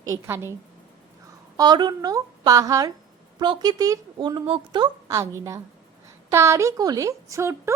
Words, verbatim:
এখানে। অরণ্য, পাহাড়, প্রকৃতির উন্মুক্ত আঙিনা, তারই কোলে ছোট্ট